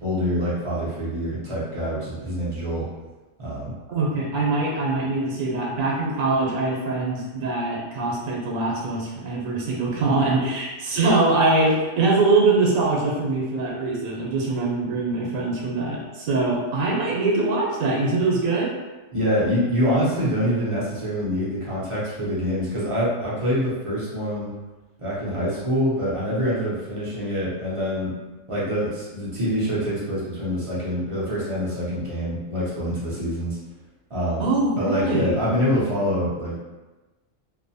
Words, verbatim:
older, like, father figure type guy, which is his name's Joel. Um Okay, I might I might need to see that. Back in college, I had friends that cosplayed The Last of Us for every single con, so I it has a little bit of nostalgia for me for that reason, of just remembering my friends from that. So, I might need to watch that. You said it was good? Yeah, you you honestly don't even necessarily need the context for the games, 'cause I I played the first one back in high school, but I never ended up finishing it, and then, like, the s the TV show takes place between the second or the first and the second game, like, split into the seasons. Um, Oh, but, like, yeah, really? I've been able to follow, like